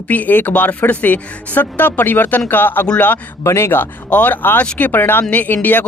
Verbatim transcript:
एक बार फिर से सत्ता परिवर्तन का अगुला बनेगा और आज के परिणाम ने इंडिया को